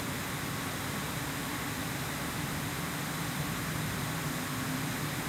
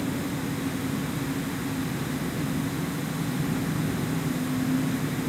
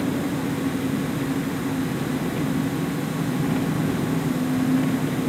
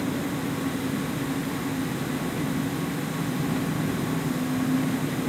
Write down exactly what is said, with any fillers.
(no speech)